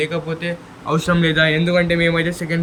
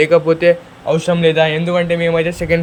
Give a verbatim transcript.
లేకపోతే అవసరం లేదా, ఎందుకంటే మేమైతే సెకండ్